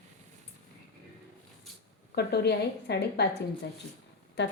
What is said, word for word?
कटोरी आहे साडेपाच इंचाची.